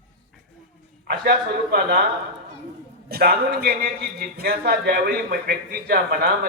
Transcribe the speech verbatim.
अशा स्वरूपाला जाणून घेण्याची जिज्ञासा ज्यावेळी व्यक्तीच्या मनामध्ये